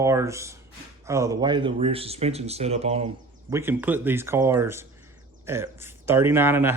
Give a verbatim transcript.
Cars, uh, the way the rear suspension is set up on them, we can put these cars at thirty-nine and a half